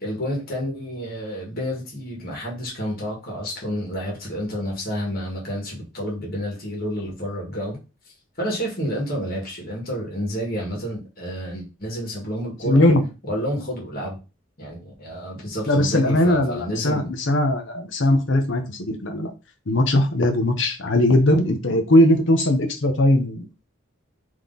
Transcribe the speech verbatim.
الجون التاني آه، بينالتي ما حدش كان متوقع اصلا. لعيبه الانتر نفسها ما ما كانتش بتطالب ببنالتي لولا اللي بره الجو. فانا شايف ان الانتر ما لعبش. الانتر انزاجي عامه آه، نزل ساب لهم الكوره سيميوني. وقال لهم خدوا العبوا يعني آه، بالظبط لا بس انزاجي ف- الامانه لا لا بس انا فنزل. بس انا بس انا مختلف معاك يا صديقي. لا لا لا الماتش لعبه ماتش عالي جدا. انت كل ان انت توصل لاكسترا تايم